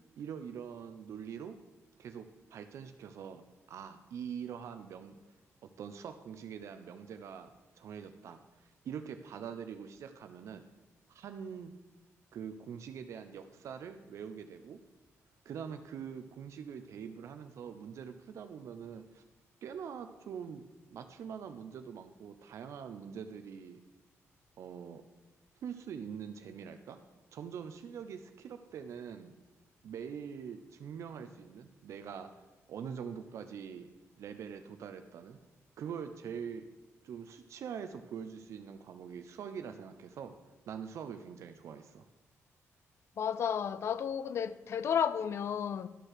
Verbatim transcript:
이런 이런 논리로 계속 발전시켜서 아 이러한 명 어떤 수학 공식에 대한 명제가 정해졌다 이렇게 받아들이고 시작하면은 한 그 공식에 대한 역사를 외우게 되고 그 다음에 그 공식을 대입을 하면서 문제를 풀다 보면은 꽤나 좀 맞출만한 문제도 많고 다양한 문제들이 어, 풀 수 있는 재미랄까? 점점 실력이 스킬업되는 매일 증명할 수 있는 내가 어느 정도까지 레벨에 도달했다는 그걸 제일 좀 수치화해서 보여줄 수 있는 과목이 수학이라 생각해서 나는 수학을 굉장히 좋아했어. 맞아. 나도 근데 되돌아보면